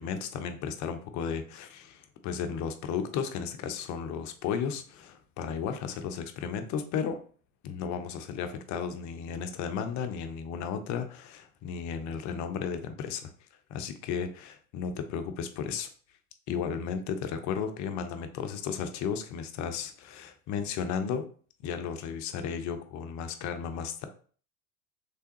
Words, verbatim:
alimentos, también prestar un poco de, pues en los productos, que en este caso son los pollos, para igual hacer los experimentos, pero no vamos a salir afectados ni en esta demanda, ni en ninguna otra, ni en el renombre de la empresa. Así que no te preocupes por eso. Igualmente te recuerdo que mándame todos estos archivos que me estás mencionando, ya los revisaré yo con más calma más tarde.